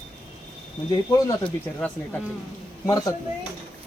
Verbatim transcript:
म्हणजे हे पळून जातात बिचारे रासायनिक टाकले, मरतात.